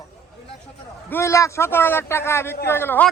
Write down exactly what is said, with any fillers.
দুই লাখ সতেরো হাজার টাকা বিক্রি হয়ে গেল।